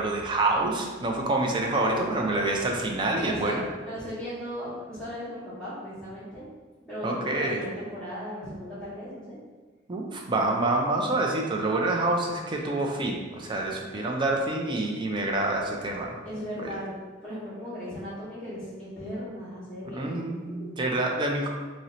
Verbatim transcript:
Lo de House no fue como mi serie favorita, pero me la vi hasta el final y es bueno. Lo estoy viendo justo ahora con mi papá, precisamente. Pero voy Ok. como en la tercera temporada, la segunda tal vez, no sé. Uf, va, va, va suavecito. Lo bueno de House es que tuvo fin. O sea, le supieron dar fin y, y me agrada ese tema. Es Pues, verdad. Por ejemplo, como Grey's Anatomy, que es eterna esa serie. mm, ¿qué edad de mi